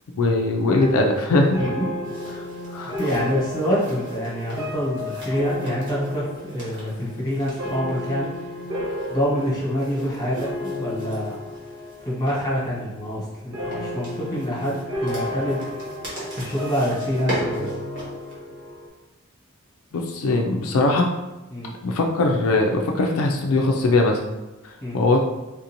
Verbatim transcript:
و... وقلة أدب. يعني بس ردت يعني هتفضل فريلانس، يعني انت هتفضل في الفريلانس عمرك يعني ضامن الشغلانه دي كل حاجه، ولا في دماغك حاجه ثانيه؟ ما اصل مش منطقي ان حد يعتمد الشغل على الفريلانس. بص بصراحة بفكر بفكر افتح استوديو خاص بيا مثلا، واقعد